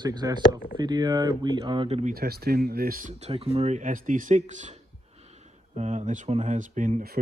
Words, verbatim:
six S video. We are going to be testing this Tokamori S D six. Uh, this one has been